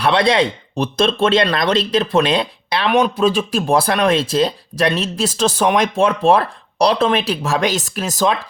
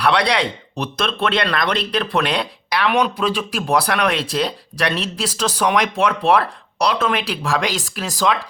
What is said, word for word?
ভাবা যায় উত্তর কোরিয়ার নাগরিকদের ফোনে এমন প্রযুক্তি বসানো হয়েছে যা নির্দিষ্ট সময় পর পর অটোমেটিকভাবে স্ক্রিনশট